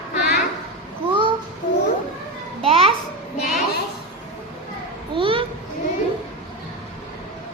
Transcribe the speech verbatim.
కు డాష్